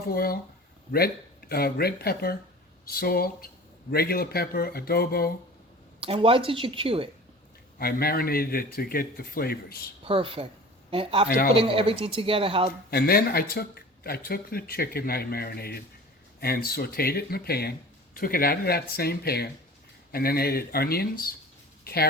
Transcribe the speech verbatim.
oil, red uh, red pepper, salt, regular pepper, adobo. And why did you cue it? I marinated it to get the flavors. Perfect. And after and putting everything together, how? And then I took I took the chicken I marinated and sautéed it in the pan. Took it out of that same pan, and then added onions, carrots.